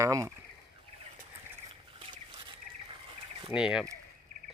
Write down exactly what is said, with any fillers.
น้ำนี่ครับ